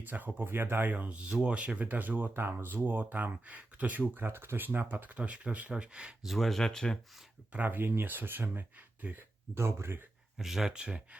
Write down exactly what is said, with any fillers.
opowiadają, zło się wydarzyło tam, zło tam, ktoś ukradł, ktoś napadł, ktoś, ktoś, ktoś, złe rzeczy, prawie nie słyszymy tych dobrych rzeczy.